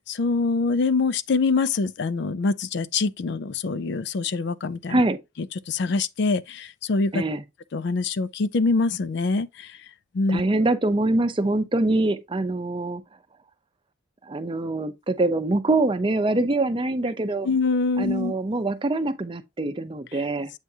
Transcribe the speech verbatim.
それもしてみます。あの、まずじゃあ地域のそういうソーシャルワーカーみたいなはい。にちょっと探して、そういう方ちょええ。っとお話を聞いてみますね。うん。大変だと思います、ほんとに。あのあの、例えば向こうはね、悪気はないんだけうど、あーん。の、もう分からなくなっているので。